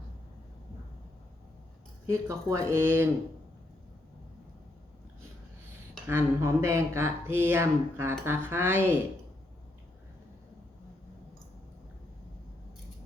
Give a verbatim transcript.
พริกก็คั่วเองหั่นหอมแดงกระเทียมข่าตะไคร้